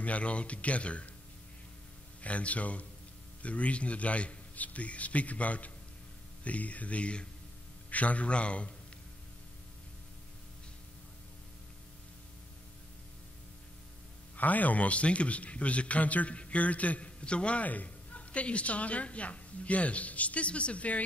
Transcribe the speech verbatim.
that all together. And so the reason that I speak, speak about the the Shantarao I almost think it was it was a concert here at the at the Y. That you saw her? Yeah. Yes. This was a very